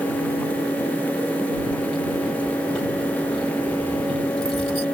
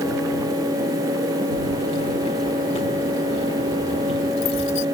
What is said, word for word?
(no speech)